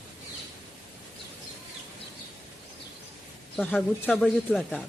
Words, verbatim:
तर हा गुच्छा बघितला का?